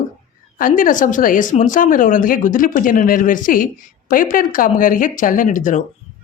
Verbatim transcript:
ಅಂದಿನ ಸಂಸದ ಎಸ್ ಮುನ್ಸಾಮಿರವರೊಂದಿಗೆ ಗುದ್ದಲಿ ಪೂಜೆಯನ್ನು ನೆರವೇರಿಸಿ ಪೈಪ್ಲೈನ್ ಕಾಮಗಾರಿಗೆ ಚಾಲನೆ ನೀಡಿದರು.